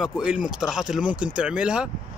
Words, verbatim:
ايه المقترحات اللي ممكن تعملها